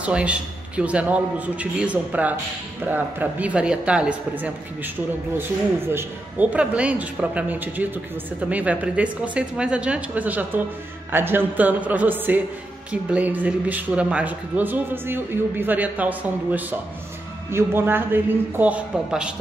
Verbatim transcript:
ações que os enólogos utilizam para bivarietales, por exemplo, que misturam duas uvas, ou para blends propriamente dito, que você também vai aprender esse conceito mais adiante, mas eu já estou adiantando para você que blends ele mistura mais do que duas uvas e, e o bivarietal são duas só. E o Bonarda ele encorpa bastante